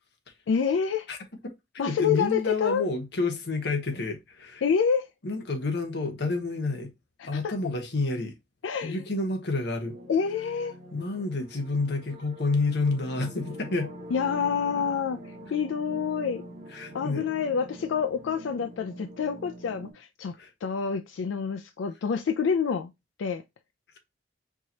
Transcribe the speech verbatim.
ええ、忘で、れらみんなれてた。はもう教室に帰ってて、ええ、なんかグラウンド誰もいない。頭がひんやり。雪の枕がある。ええ、なんで自分だけここにいるんだみたいな。いやー、ひどい。危ね。ない。私がお母さんだったら絶対怒っちゃうの。ちょっと、うちの息子どうしてくれんのって。